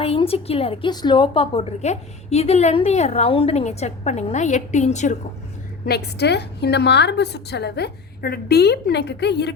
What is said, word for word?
Inch கீழே இறக்கி ஸ்லோப்பாக போட்டிருக்கேன். இதுலேருந்து என் ரவுண்டு நீங்கள் செக் பண்ணிங்கன்னா எட்டு இன்ச்சு இருக்கும். நெக்ஸ்ட்டு இந்த மார்பு சுற்றளவு என்னோடய டீப் நெக்குக்கு இருக்கு